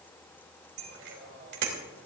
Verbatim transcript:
(no speech)